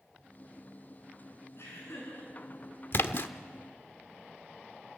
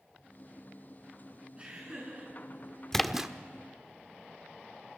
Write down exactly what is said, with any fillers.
(no speech)